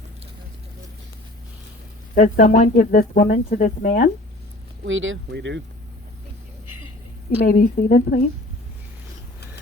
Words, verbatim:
Does someone give this woman to this man? We do. We do. You may be seated, please.